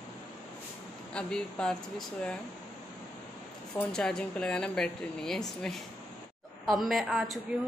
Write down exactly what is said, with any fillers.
अभी पार्थ भी सोया है, फ़ोन चार्जिंग पे लगाना, बैटरी नहीं है इसमें। अब मैं आ चुकी हूँ